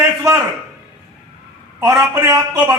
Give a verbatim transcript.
और अपने आप को